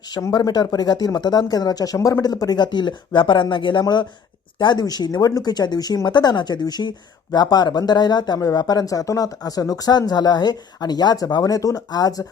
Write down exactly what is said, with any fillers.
शंभर मीटर परिघातील मतदान केंद्राच्या शंभर मीटर परिघातील व्यापाऱ्यांना गेल्यामुळं त्या दिवशी निवडणुकीच्या दिवशी मतदानाच्या दिवशी व्यापार बंद राहिला, त्यामुळे व्यापाऱ्यांचं अतोनात असं नुकसान झालं आहे आणि याच भावनेतून आज